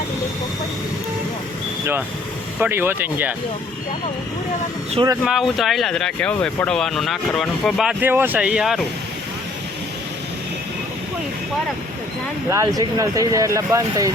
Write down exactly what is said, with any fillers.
જો પડી હોતી ને ગયા સુરતમાં આવું તો આયલા જ રાખે હો ભાઈ, પડવાનું ના કરવાનું, પણ બાધે ઓછા એ સારું. લાલ સિગ્નલ થઈ જાય એટલે બંધ થઈ જાય.